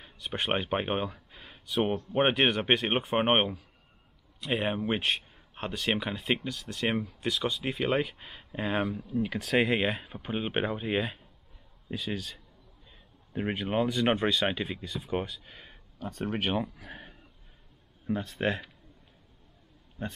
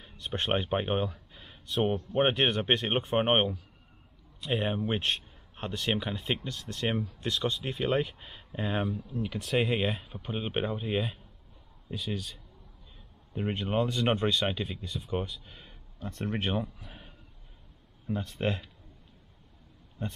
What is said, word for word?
Specialized bike oil. So what I did is I basically looked for an oil um, which had the same kind of thickness, the same viscosity if you like. Um, and you can see here, if I put a little bit out here, this is the original oil. This is not very scientific, this of course. That's the original, and that's the that's